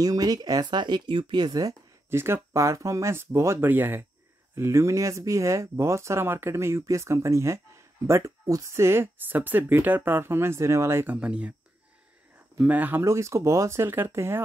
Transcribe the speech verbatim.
Numeric ऐसा एक UPS है जिसका परफॉर्मेंस बहुत बढ़िया है। ल्यूमिनियस भी है, बहुत सारा मार्केट में यूपीएस कंपनी है, बट उससे सबसे बेटर परफॉर्मेंस देने वाला ये कंपनी है। मैं हम लोग इसको बहुत सेल करते हैं